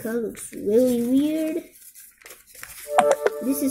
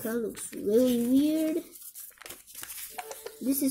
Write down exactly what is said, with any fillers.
Color looks really weird. This is